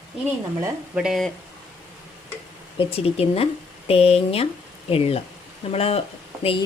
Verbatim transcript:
ഇനി നമ്മൾ ഇവിടെ വെച്ചിരിക്കുന്ന തേങ്ങ, എള്ള് നമ്മൾ നെയ്യിൽ